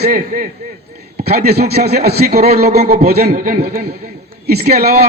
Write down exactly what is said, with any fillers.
खाद्य सुरक्षा से अस्सी करोड़ लोगों को भोजन, इसके अलावा